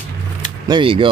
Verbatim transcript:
There you go.